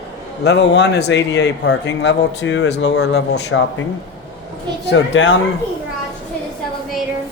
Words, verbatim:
Level one is A D A parking. Level two is lower level shopping. Okay, so, so down. Parking garage to this elevator.